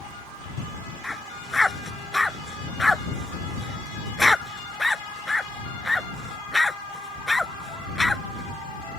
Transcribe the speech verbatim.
(no speech)